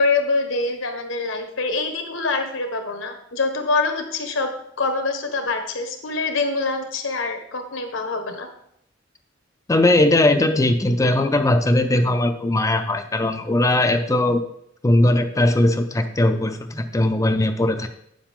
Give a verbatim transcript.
Memorable days আমাদের লাইফের এই দিনগুলো আর ফিরে পাবো না। যত বড় হচ্ছি সব কর্মব্যস্ততা বাড়ছে। স্কুলের দিনগুলো হচ্ছে আর কখনোই পাওয়া হবে না। তবে এটা এটা ঠিক, কিন্তু এখনকার বাচ্চাদের দেখো আমার খুব মায়া হয়, কারণ ওরা এত সুন্দর একটা শৈশব থাকতেও কৈশোর থাকতেও মোবাইল নিয়ে পড়ে থাকে।